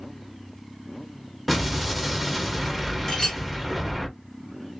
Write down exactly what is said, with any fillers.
(no speech)